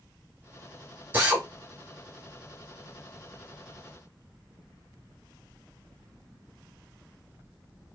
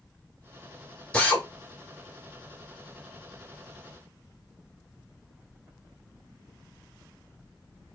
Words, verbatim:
(no speech)